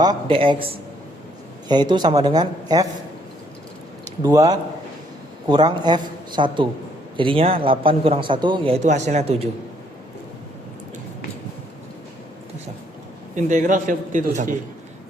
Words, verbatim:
dx, yaitu sama dengan F dua kurang F satu. Jadinya delapan kurang satu yaitu hasilnya tujuh. Integral seperti itu sih.